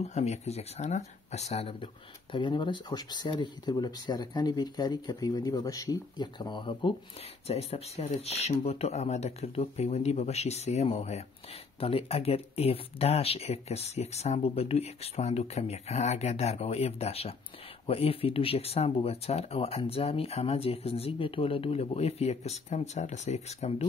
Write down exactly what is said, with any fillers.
هەم یەکز یەکسانە بە سالب دو تابیانی بەڕێز ئەوش پرسیارێکی تر بوو لە پرسیارەکانی بیرکاری کە پەیوەندی بە بەشی یەکەمەوە هەبوو جا ئێستا پرسیارێک شم بۆ تۆ ئامادەکردووە پەیوەندی بە بەشی سێیەمەوە هەیە دەڵێ ئەگەر ئف داش ئێکس یەکسان بوو بە دوو ئێکس توان دوو کەم یەک ها ئاگادار بەوە ئف داشە و ئێفی دووش یەکسان بوو بە چار ئەوە ئەنجامی ئامانجی یەکس نزیک بێتەوە لە دوو لە بۆ ئێفی یەکس کەم چار لەسەر یەکس کەم دوو